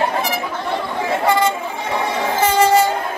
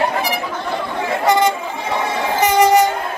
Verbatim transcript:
(no speech)